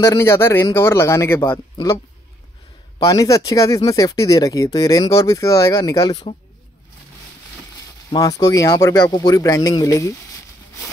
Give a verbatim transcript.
अंदर नहीं जाता रेन कवर लगाने के बाद, मतलब पानी से अच्छी खासी इसमें सेफ्टी दे रखी है। तो ये रेन कवर भी इसके साथ आएगा। निकाल इसको। मास्को की यहाँ पर भी आपको पूरी ब्रांडिंग मिलेगी।